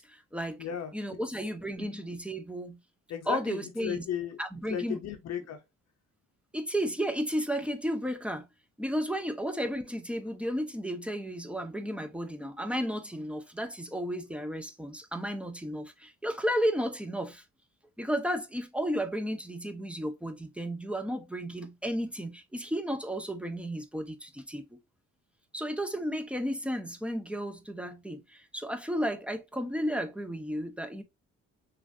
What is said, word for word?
Like, Yeah, you know, what are you it's bringing to the table? All they exactly. will say It's like is, a I'm it's like a bringing. deal breaker. It is, yeah, it is like a deal breaker. Because when you, what I bring to the table, the only thing they'll tell you is, oh, I'm bringing my body now. Am I not enough? That is always their response. Am I not enough? You're clearly not enough. Because that's, if all you are bringing to the table is your body, then you are not bringing anything. Is he not also bringing his body to the table? So it doesn't make any sense when girls do that thing. So I feel like I completely agree with you that you